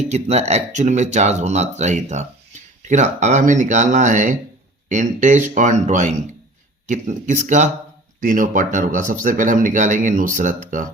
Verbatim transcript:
कितना एक्चुअल में चार्ज होना चाहिए था, ठीक है ना। अब हमें निकालना है इंटरेस्ट ऑन ड्राइंग, कित किसका, तीनों पार्टनरों का। सबसे पहले हम निकालेंगे नुसरत का,